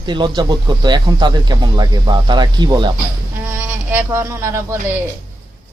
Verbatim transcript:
লজ্জা বোধ করতো, এখন তাদের কেমন লাগে বা তারা কি বলে আপনাকে? এখন ওনারা বলে